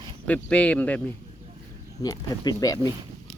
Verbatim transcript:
เปรี้ยๆแบบนี้เนี่ยเผ็ดเป็นแบบนี้